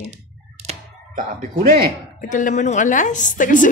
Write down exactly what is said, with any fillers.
Sabi ko na eh. Tagal naman nung alas. Tagal